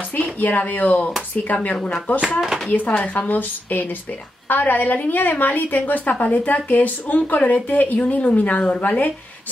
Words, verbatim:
así, y ahora veo si cambio alguna cosa, y esta la dejamos en espera. Ahora, de la línea de Mali tengo esta paleta que es un colorete y un iluminador, ¿vale?